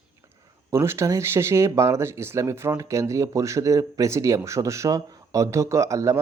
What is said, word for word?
অনুষ্ঠানের শেষে বাংলাদেশ ইসলামী ফ্রন্ট কেন্দ্রীয় পরিষদের প্রেসিডিয়াম সদস্য অধ্যক্ষ আল্লামা